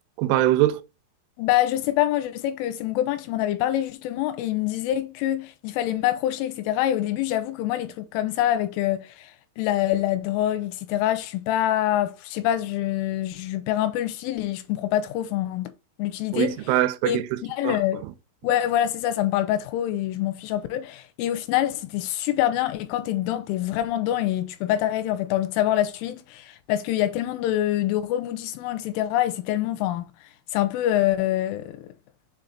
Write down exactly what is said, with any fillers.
comparé aux autres? Bah, je sais pas, moi je sais que c'est mon copain qui m'en avait parlé justement et il me disait que il fallait m'accrocher, et cetera. Et au début, j'avoue que moi, les trucs comme ça, avec euh, la, la drogue, et cetera, je suis pas, je sais pas, je, je perds un peu le fil et je comprends pas trop, enfin, Oui, l'utilité. c'est pas, c'est pas Et quelque au chose qui te final, parle, euh, quoi. ouais, voilà, c'est ça, ça me parle pas trop et je m'en fiche un peu. Et au final, c'était super bien. Et quand t'es dedans, t'es vraiment dedans et tu peux pas t'arrêter. En fait, t'as envie de savoir la suite parce qu'il y a tellement de, de rebondissements, et cetera. Et c'est tellement, enfin, c'est un peu. euh,